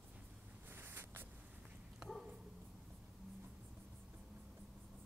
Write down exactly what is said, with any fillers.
(no speech)